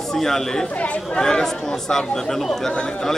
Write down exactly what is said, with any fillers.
signaler les responsables de Benno Bokk Yaakaar